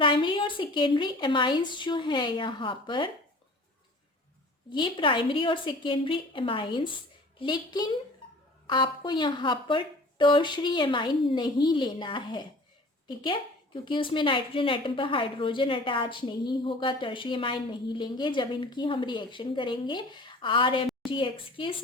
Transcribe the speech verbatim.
Primary और secondary amines जो है यहाँ पर, ये प्राइमरी और सेकेंडरी एमाइंस, लेकिन आपको यहाँ पर टर्शरी एमाइन नहीं लेना है, ठीक है, क्योंकि उसमें नाइट्रोजन एटम पर हाइड्रोजन अटैच नहीं होगा, टर्शरी एमाइन नहीं लेंगे। जब इनकी हम रिएक्शन करेंगे आर एम जी एक्स के